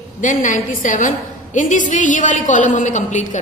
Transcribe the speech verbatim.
Then ninety seven. In this way ये वाली column हमें कंप्लीट कर